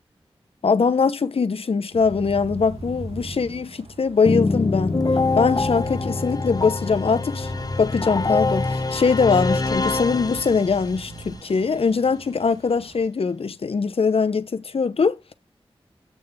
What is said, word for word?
Adamlar çok iyi düşünmüşler bunu yalnız. Bak bu bu şeyi fikre bayıldım ben. Ben şarkı kesinlikle basacağım. Artık ş- bakacağım pardon. Şey de varmış çünkü sanırım bu sene gelmiş Türkiye'ye. Önceden çünkü arkadaş şey diyordu işte İngiltere'den getirtiyordu.